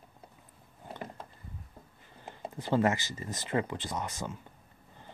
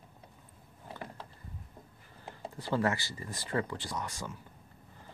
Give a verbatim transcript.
This one actually didn't strip, which is awesome.